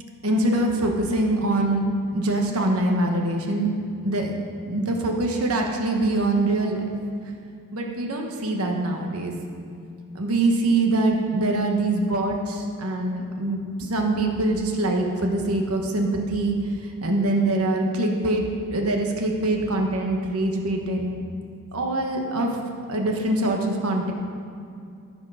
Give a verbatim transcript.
Instead of focusing on just online validation, the, the focus should actually be on real life. But we don't see that nowadays. We see that there are these bots, and um, some people just like for the sake of sympathy, and then there are clickbait, there is clickbait content, rage baiting, all of uh, different sorts of content.